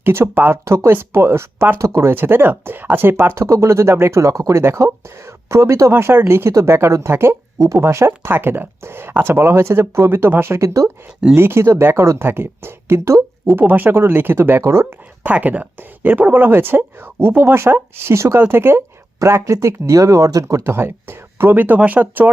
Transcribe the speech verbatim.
কিছু পার্থক্য পার্থক্য রয়েছে, তাই না? আচ্ছা, এই পার্থক্যগুলো যদি আমরা একটু লক্ষ্য করি, দেখো, প্রমিত ভাষার লিখিত ব্যাকরণ থাকে, উপভাষার থাকে না। আচ্ছা, বলা হয়েছে যে প্রমিত ভাষার কিন্তু লিখিত ব্যাকরণ থাকে, কিন্তু উপভাষার কোনো লিখিত ব্যাকরণ থাকে না। এরপর বলা হয়েছে উপভাষা শিশুকাল থেকে প্রাকৃতিক নিয়মে অর্জন করতে হয়, প্রমিত ভাষা